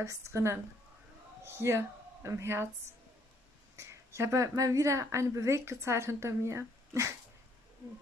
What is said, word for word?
selbst drinnen, hier im Herz. Ich habe mal wieder eine bewegte Zeit hinter mir.